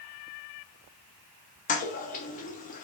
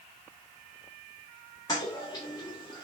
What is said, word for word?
(no speech)